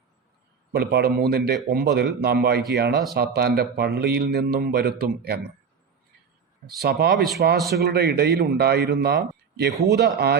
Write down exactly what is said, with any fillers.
വെളിപ്പാട് മൂന്നിൻ്റെ ഒമ്പതിൽ നാം വായിക്കുകയാണ്, സാത്താൻ്റെ പള്ളിയിൽ നിന്നും വരുത്തും എന്ന്. സഭാവിശ്വാസികളുടെ ഇടയിൽ ഉണ്ടായിരുന്ന യഹൂദ